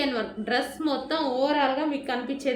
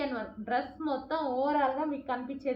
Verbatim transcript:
dress మొత్తం ఓవరాల్గా మీకు కనిపించేది